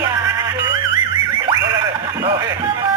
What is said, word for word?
Okay.